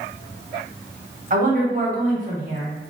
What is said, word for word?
I wonder where we're going from here.